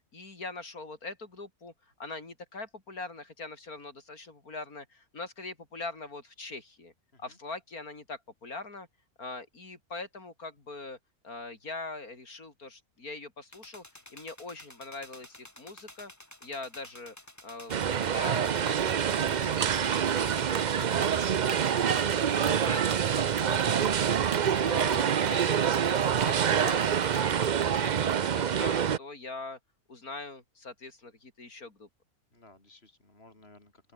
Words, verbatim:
И я нашел вот эту группу. Она не такая популярная, хотя она всё равно достаточно популярная, но она скорее популярна вот в Чехии, а в Мгм. Словакии она не так популярна. А, и поэтому как бы, а, я решил то, ш я её послушал, и мне очень понравилась их музыка. Я даже, а, поиграл то я узнаю, соответственно, какие-то ещё группы. Да, действительно, можно, наверно, как-то